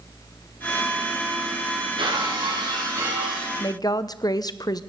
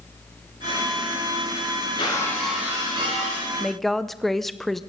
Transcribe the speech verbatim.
May God's grace preserve